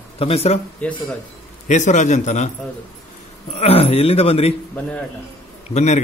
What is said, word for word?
ತಮ್ಮ ಹೆಸರು? ಯೇಸುರಾಜ್. ಯೇಸುರಾಜ್ ಅಂತನಾ? ಹೌದು. ಎಲ್ಲಿಂದ ಬಂದ್ರಿ? ಬನ್ನೇರಘಟ್ಟ. ಬನ್ನೇರಘಟ್ಟ.